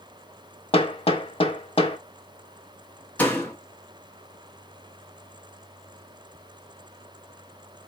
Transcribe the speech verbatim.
(no speech)